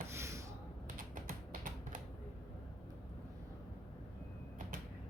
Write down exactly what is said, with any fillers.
(no speech)